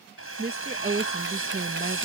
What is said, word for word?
Mister Oates became Michael